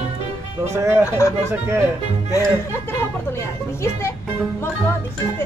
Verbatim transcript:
No sé, no sé qué, qué. Tienes tres oportunidades. Dijiste moco, dijiste